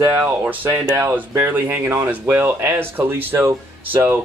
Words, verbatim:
Sandow or Sandow is barely hanging on as well as Kalisto. So